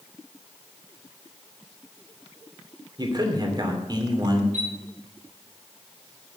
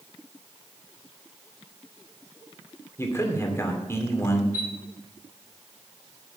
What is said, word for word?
You couldn't have got anyone